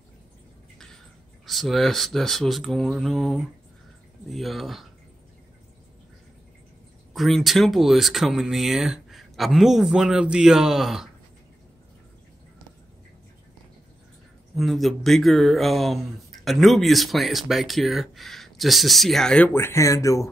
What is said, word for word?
So that's that's what's going on. The uh, Green Temple is coming in. I moved one of the uh, one of the bigger um, Anubias plants back here just to see how it would handle